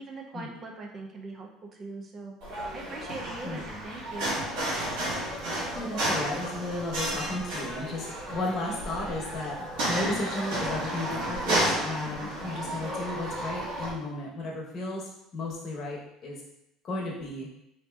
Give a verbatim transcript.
Even the coin flip, I think, can be helpful too, so I appreciate you and and thank you. Oh, no, yeah, it was really lovely talking to you, and just one last thought is that no decision will ever be perfect, and you just gotta do what's right in the moment. Whatever feels mostly right is going to be